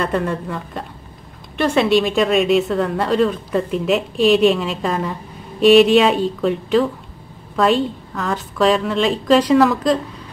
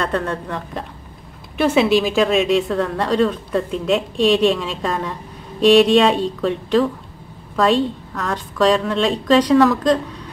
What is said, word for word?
തന്നത് നോക്കാം. Two centimetre radius തന്ന ഒരു വൃത്തത്തിൻ്റെ ഏരിയ എങ്ങനെ കാണുക? Area equal to pi R square എന്നുള്ള ഇക്വേഷൻ നമുക്ക്